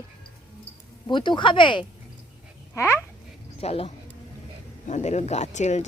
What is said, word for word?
ভুতু খাবে? হ্যাঁ, চলো আমাদের গাছের